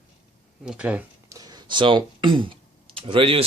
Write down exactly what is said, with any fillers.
Okay, so radio